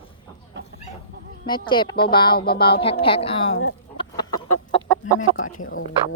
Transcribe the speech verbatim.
แม่เจ็บเบาๆเบาๆแพ็คๆเอาให้แม่กอดเถอะโอ้